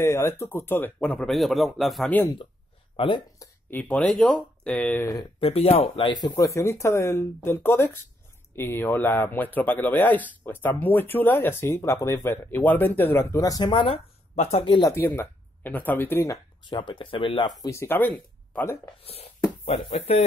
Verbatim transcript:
eh, Adeptus Custodes. Bueno, prepedido, perdón, lanzamiento, ¿vale? Y por ello eh, he pillado la edición coleccionista del, del Codex y os la muestro para que lo veáis. Pues está muy chula y así la podéis ver. Igualmente durante una semana va a estar aquí en la tienda, en nuestra vitrina, si os apetece verla físicamente, ¿vale? Bueno, este